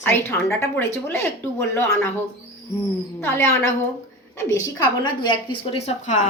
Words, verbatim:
আর এই ঠান্ডাটা পড়েছে বলে একটু বললো আনা হোক, তাহলে আনা হোক। বেশি খাবো না, দু এক পিস করে সব খাওয়া।